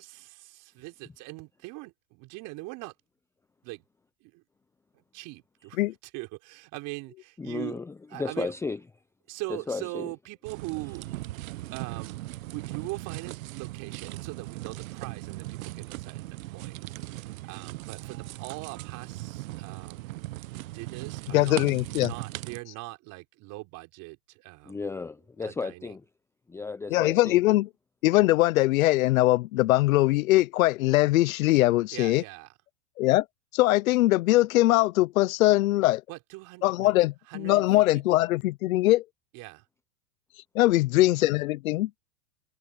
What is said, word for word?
visits, and they weren't, you know, they were not like cheap too. I mean, you. Mm, that's I, I what mean, I see. So, so people who, um, we, we will find a location so that we know the price, and then people can decide at that point. Um, but for the all our past um, dinners, gatherings, yeah, not, they're not like low budget. Um, yeah, that's what dining. I think. Yeah, that's yeah. Even even even the one that we had in our the bungalow, we ate quite lavishly, I would say. Yeah, yeah. yeah. So I think the bill came out to person like what two hundred, not more than not more than two hundred fifty ringgit. Yeah. Yeah, with drinks and everything.